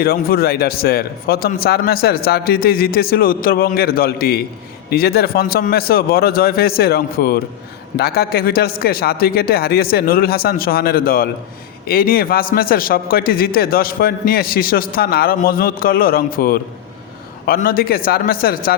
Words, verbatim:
রংপুর রাইডার্সের প্রথম চার ম্যাচের চারটিতেই জিতেছিল উত্তরবঙ্গের দলটি। নিজেদের পঞ্চম ম্যাচেও বড় জয় পেয়েছে রংপুর। ঢাকা ক্যাপিটালসকে সাত উইকেটে হারিয়েছে নুরুল হাসান সোহানের দল। এই নিয়ে পাঁচ ম্যাচের সব কয়টি জিতে দশ পয়েন্ট নিয়ে শীর্ষস্থান আরও মজবুত করল রংপুর। অন্যদিকে চার ম্যাচের চার